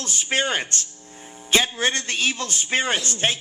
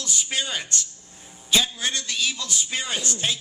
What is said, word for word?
spirits. Get rid of the evil spirits. Take